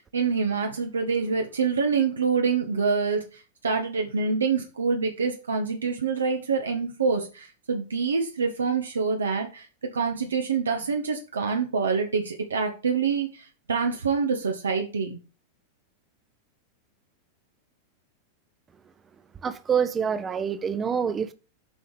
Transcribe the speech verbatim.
In Himachal Pradesh, where children, including girls, started attending school because constitutional rights were enforced. So these reforms show that the constitution doesn't just govern politics; it actively transformed the society. Of course, you're right. You know, if